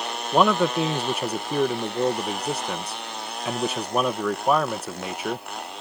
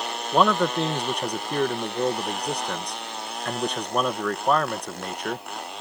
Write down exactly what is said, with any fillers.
One of the things which has appeared in the world of existence, and which is one of the requirements of nature,